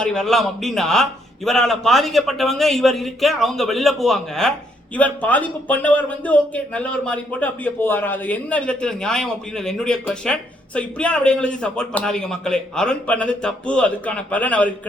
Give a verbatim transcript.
மாதிரி வரலாம் அப்படின்னா இவரால் பாதிக்கப்பட்டவங்க இவர் இருக்க அவங்க வெளியில போவாங்க, இவர் பாதிப்பு பண்ணவர் வந்து ஓகே நல்லவர் மாதிரி போட்டு அப்படியே போவாரா? அது என்ன விதத்தில் நியாயம் அப்படின்றது என்னுடைய கொஸ்டின். ஸோ இப்படியான விடயங்களுக்கு சப்போர்ட் பண்ணாதீங்க மக்களே. அருண் பண்ணது தப்பு, அதுக்கான பலன் அவருக்கு